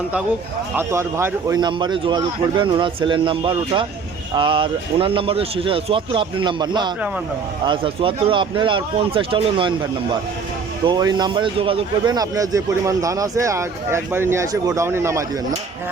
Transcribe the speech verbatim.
থাকুক আতোয়ার ভাইয়ের ওই নাম্বারে যোগাযোগ করবেন, ওনার ছেলের নাম্বার ওটা। আর ওনার নাম্বারের শেষে চুয়াত্তর আপনার নাম্বার না? আচ্ছা, চুয়াত্তর আপনার আর পঞ্চাশটা হলো নয়ন ভাইয়ের নাম্বার। তো ওই নাম্বারে যোগাযোগ করবেন, আপনার যে পরিমাণ ধান আছে আর একবারে নিয়ে এসে গোডাউনে নামাই দেবেন না?